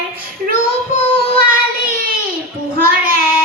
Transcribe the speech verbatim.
ৰূপোৱালী পোহৰে